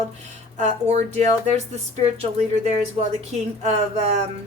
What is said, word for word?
uh, ordeal. There's the spiritual leader there as well, the king of um,